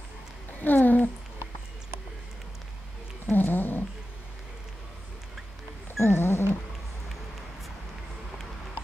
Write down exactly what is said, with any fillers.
Mm. Mm. Mm.